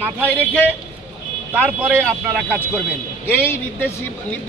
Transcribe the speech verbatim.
মাথায় রেখে তারপরে আপনারা কাজ করবেন। এই নির্দেশ